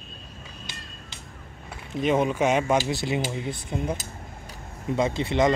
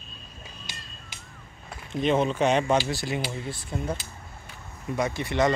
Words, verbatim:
ये होल का है, बाद में सीलिंग होगी इसके अंदर। बाकी फ़िलहाल